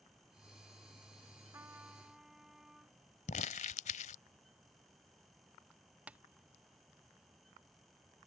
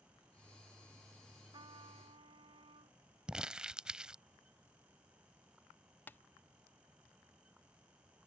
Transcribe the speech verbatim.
(no speech)